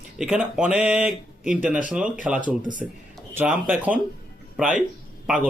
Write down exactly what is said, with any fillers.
এখানে অনেক ইন্টারন্যাশনাল খেলা চলতেছে। ট্রাম্প এখন প্রায় পাগল।